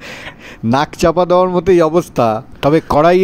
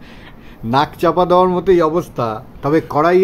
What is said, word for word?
নাক চাপা দেওয়ার মতোই অবস্থা। তবে কড়াই